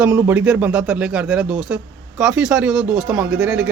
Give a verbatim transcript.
ਤਾਂ ਮੈਨੂੰ ਬੜੀ ਦੇਰ ਬੰਦਾ ਤਰਲੇ ਕਰਦੇ ਰਿਹਾ ਦੋਸਤ, ਕਾफ़ी ਸਾਰੇ ਉਹਦੇ ਦੋਸਤ ਮੰਗਦੇ ਰਹੇ, ਲੇਕਿन